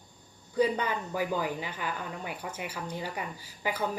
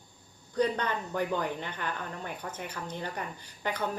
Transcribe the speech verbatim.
เพื่อนบ้านบ่อยๆนะคะเอาน้องใหม่เขาใช้คำนี้แล้วกันไปคอมเม